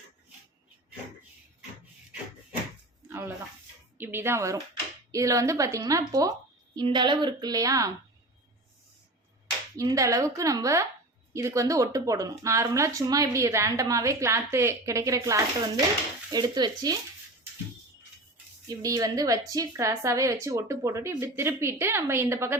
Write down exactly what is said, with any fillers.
அவ்வளோதான், இப்படி தான் வரும். இதில் வந்து பார்த்திங்கன்னா இப்போது இந்த அளவு இருக்கு இல்லையா, இந்த அளவுக்கு நம்ம இதுக்கு வந்து ஒட்டு போடணும். நார்மலாக சும்மா இப்படி ரேண்டமாகவே கிளாத்து கிடைக்கிற கிளாத்தை வந்து எடுத்து வச்சு இப்படி வந்து வச்சு கிராஸாகவே வச்சு ஒட்டு போட்டுட்டு இப்படி திருப்பிட்டு நம்ம இந்த பக்கத்தில்